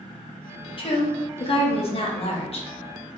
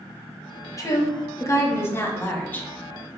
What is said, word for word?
True, the garden is not large.